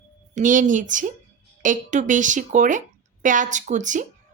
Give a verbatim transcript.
নিয়ে নিচ্ছি একটু বেশি করে পেঁয়াজ কুচি।